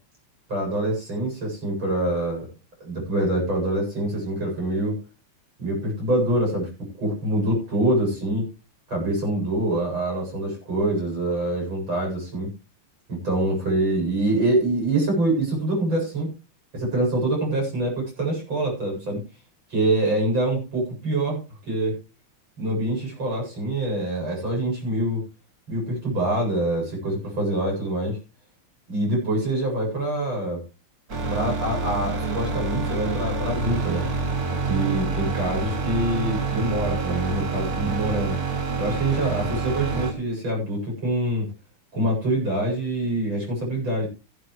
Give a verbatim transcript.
Para adolescência, assim, para da puberdade para adolescência, assim, cara, foi meio, meio perturbadora, sabe? Tipo, o corpo mudou todo, assim, a cabeça mudou, a, a noção das coisas, as vontades, assim. Então, foi... E, e, e isso, é isso tudo acontece, assim, essa transição toda acontece na época que você está na escola, tá, sabe? Que é ainda um pouco pior, porque no ambiente escolar, assim, é, é só a gente meio, meio perturbada, sem coisa para fazer lá e tudo mais. E depois você já vai para pra, a, a, supostamente, você vai pra, pra adulta, né? Que tem casos que demora, pelo menos no caso que demorando. Eu acho que a gente já associa bastante ser adulto com, com maturidade e responsabilidade.